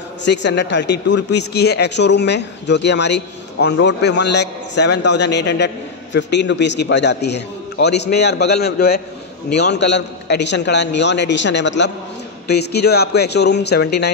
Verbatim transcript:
Six hundred thirty two rupees की है ex showroom में, जो कि हमारी ऑन रोड पे one lakh seven thousand eight hundred fifteen rupees की पड़ जाती है। और इसमें यार बगल में जो है नियॉन कलर एडिशन खड़ा है, नियॉन एडिशन है मतलब, तो इसकी जो है आपको एक्स शोरूम सेवेंटी नाइन